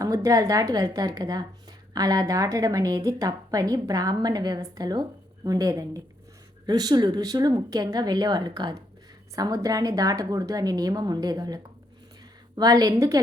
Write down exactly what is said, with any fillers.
సముద్రాలు దాటి వెళ్తారు కదా, అలా దాటడం అనేది తప్పని బ్రాహ్మణ వ్యవస్థలో ఉండేదండి. ఋషులు ఋషులు ముఖ్యంగా వెళ్ళేవాళ్ళు కాదు, సముద్రాన్ని దాటకూడదు అనే నియమం ఉండేది వాళ్ళకు. వాళ్ళు ఎందుకు